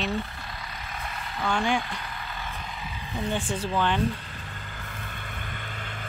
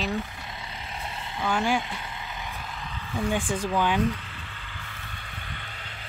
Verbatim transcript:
on it, and this is one.